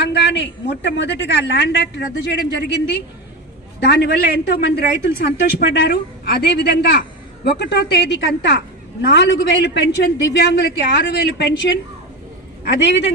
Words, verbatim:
రాగానే మొట్టమొదటిగా land act రద్దు చేయడం జరిగింది. దానివల్ల ఎంతో మంది రైతులు సంతోషపడ్డారు. అదే విధంగా ఒకటో తేదీకంతా నాలుగు వేలు పెన్షన్, దివ్యాంగులకి ఆరు వేలు పెన్షన్, అదేవిధంగా